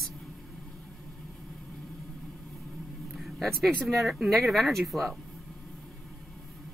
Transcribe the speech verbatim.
That speaks of ne negative energy flow.